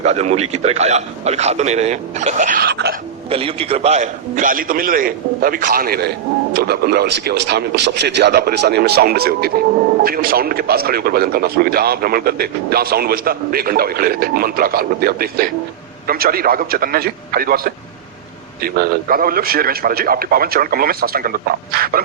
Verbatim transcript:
गाजर मूली की तरह खाया, अभी खा तो नहीं रहे हैं। कलयुग की कृपा है, गाली तो मिल रही है, अभी खा नहीं रहे। चौदह पंद्रह वर्ष की अवस्था में तो सबसे ज्यादा परेशानी हमें साउंड से होती थी। फिर हम साउंड के पास खड़े होकर भजन करना शुरू किया। जहाँ भ्रमण करते, जहाँ साउंड बजता, एक घंटा वही खड़े रहते, मंत्राकार करते। अब देखते हैं। ब्रह्मचारी राघव चैतन्य जी, हरिद्वार से। जी मैं राधा वल्लभ शेरवंश महाराज जी, आपके पावन चरण कमलों में साष्टांग दंडवत प्रणाम।